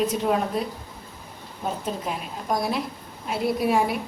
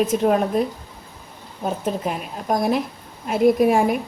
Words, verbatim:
വെച്ചിട്ട് വേണത് വറുത്തെടുക്കാൻ. അപ്പോൾ അങ്ങനെ അരിയൊക്കെ ഞാൻ